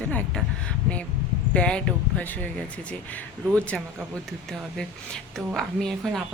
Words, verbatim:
না একটা মানে ব্যাড অভ্যাস হয়ে গেছে যে রোজ জামা কাপড় ধুতে হবে। তো আমি এখন